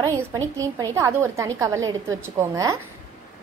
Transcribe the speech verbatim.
Use பண்ணி clean பண்ணிவிட்டு அது ஒரு தனி கவரில் எடுத்து வச்சுக்கோங்க.